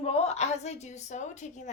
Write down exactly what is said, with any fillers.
Roll as I do so, taking that